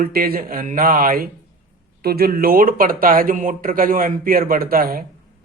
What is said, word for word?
voltage ना आए तो जो लोड पड़ता है, जो मोटर का जो एम्पियर बढ़ता है